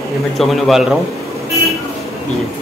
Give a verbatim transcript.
ये मैं चाउमीन उबाल रहा हूँ। ये